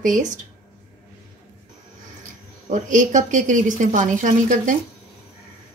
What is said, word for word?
Paste और एक cup के करीब इसमें पानी शामिल कर दें।